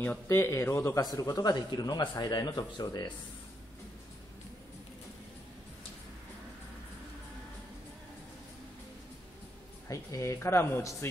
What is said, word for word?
によってロード化することができるのが最大の特徴です。はい、えー、カラーも落ち着いて